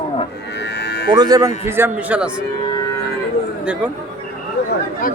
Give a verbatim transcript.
কোরোজ এবং ফিজিয়াম মিশাল আছে দেখুন।